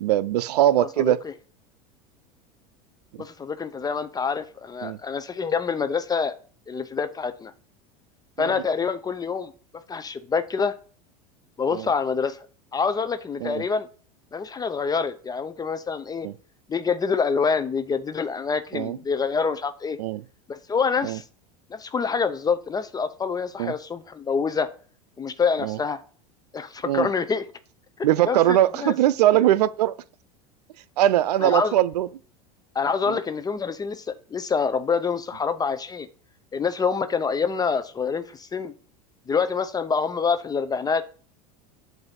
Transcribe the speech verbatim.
ب- بصحابك بص يا كده؟ صديقي بص يا صديقي، انت زي ما انت عارف، مم. انا انا ساكن جنب المدرسه الابتدائيه بتاعتنا. فانا مم. تقريبا كل يوم بفتح الشباك كده، ببص مم. على المدرسه. عاوز اقول لك ان مم. تقريبا ما فيش حاجه اتغيرت. يعني ممكن مثلا ايه، مم. بيجددوا الالوان، بيجددوا الاماكن، مم. بيغيروا مش عارف ايه، مم. بس هو مم. نفس نفس كل حاجه بالظبط. نفس الاطفال وهي صاحيه مم. الصبح مبوزه ومش طايقه مم. نفسها. مم. فكرني بيك. نفس بيفكرونا كنت نفس لسه اقول لك بيفكر. انا انا انا عاوز الاطفال دول. انا عاوز اقول مم. لك ان في مدرسين لسه لسه ربنا يديهم الصحه يا رب عايشين. الناس اللي هم كانوا ايامنا صغيرين في السن، دلوقتي مثلا بقى هم بقى في الاربعينات،